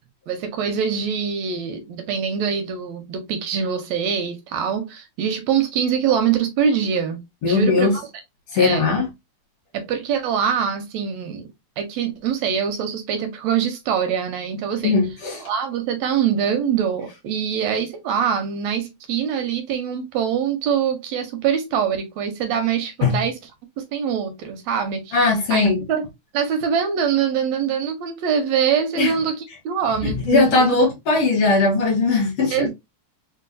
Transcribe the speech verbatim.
Vai ser coisa de, dependendo aí do, do pique de vocês e tal, de tipo uns quinze quilômetros por dia. Meu Juro pra Deus, você. É, será? é porque lá, assim, é que, não sei, eu sou suspeita porque eu gosto de história, né? Então, assim, Hum. lá você tá andando e aí, sei lá, na esquina ali tem um ponto que é super histórico. Aí você dá mais, tipo, dez passos, tem outro, sabe? Ah, Aí sei. nessa você vai andando, andando, andando, quando você vê, você já andou quinze quilômetros. Já tá no outro país, já, já foi.